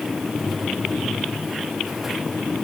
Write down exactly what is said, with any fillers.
(no speech)